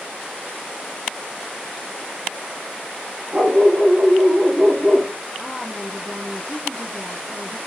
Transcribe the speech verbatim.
Ah, my God,